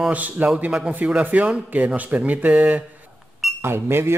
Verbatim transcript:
La última configuración que nos permite al medio